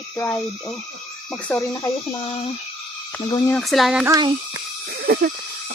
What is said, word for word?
Pride. Oh, mag-sorry na kayo sa mga nagawa niyo ng kasalanan. Oh, eh.